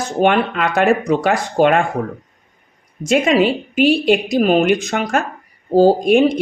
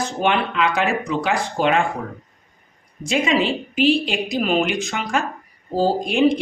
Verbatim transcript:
one আকারে প্রকাশ করা হলো, যেখানে পি একটি মৌলিক সংখ্যা ও এন